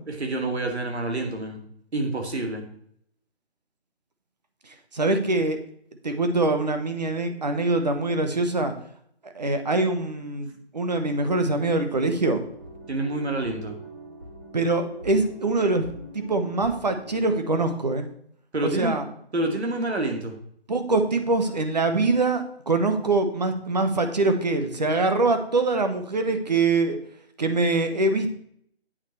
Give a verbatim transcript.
Es que yo no voy a tener mal aliento, man. Imposible. ¿Sabés que te cuento una mini anécdota muy graciosa? Eh, hay un, uno de mis mejores amigos del colegio. Tiene muy mal aliento. Pero es uno de los tipos más facheros que conozco, ¿eh? Pero, o tiene, sea, pero tiene muy mal aliento. Pocos tipos en la vida conozco más, más facheros que él. Se agarró a todas las mujeres que, que me he visto